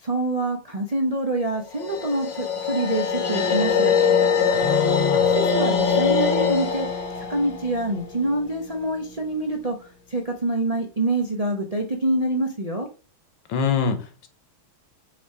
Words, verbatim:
村は幹線道路や線路との距離で設置できます。アクセスは実際に歩いてみて、坂道や道の安全さも一緒に見ると、生活のイメージが具体的になりますよ。うん。